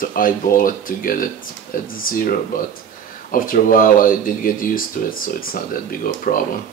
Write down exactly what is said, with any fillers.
to eyeball it to get it at zero, but after a while I did get used to it, so it's not that big of a problem.